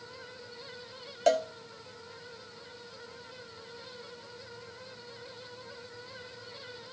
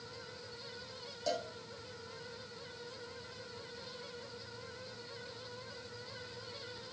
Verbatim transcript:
(no speech)